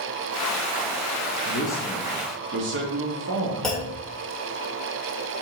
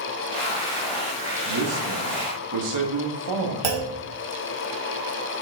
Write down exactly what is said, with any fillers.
Listen for several phones.